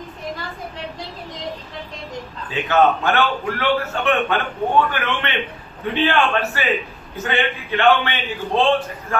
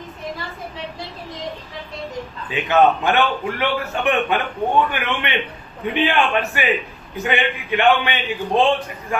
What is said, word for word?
सेना से लड़ने के लिए इकट्ठे देखा देखा मानो उन लोग सब मानो पूर्ण रूप में दुनिया भर से इसराइल के खिलाफ में एक बहुत